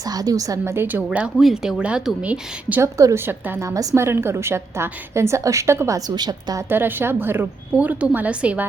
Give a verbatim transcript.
सहा दिवसांमध्ये जेवढा होईल तेवढा तुम्ही जप करू शकता, नामस्मरण करू शकता, त्यांचं अष्टक वाचू शकता. तर अशा भरपूर तुम्हाला सेवा